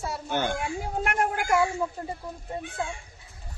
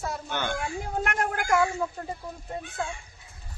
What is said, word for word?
Sir అన్ని ఉన్నాగా కూడా కాళ్ళు మొక్కుంటే కూలిపోయింది సార్.